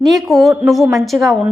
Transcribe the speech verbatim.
నీకు నువ్వు మంచిగా